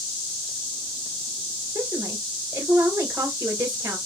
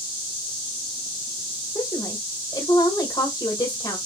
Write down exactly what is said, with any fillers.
Certainly. It will only cost you a discount